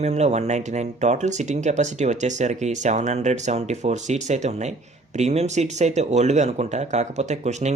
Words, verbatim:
ప్రీమియంలో one ninety nine total sitting capacity వచ్చేసరికి seven hundred seventy four seats అయితే ఉన్నాయి. Premium seeds అయితే ఓల్డ్వి అనుకుంటా, కాకపోతే కుషనింగ్